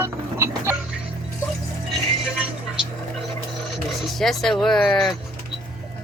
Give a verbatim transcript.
Busy siya sa work.